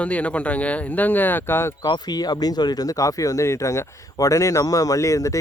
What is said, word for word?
வந்து என்ன பண்ணுறாங்க, இந்தாங்க அக்கா காஃபி அப்படின்னு சொல்லிட்டு வந்து காஃபியை வந்து நீட்டுறாங்க. உடனே நம்ம மல்லி இருந்துட்டு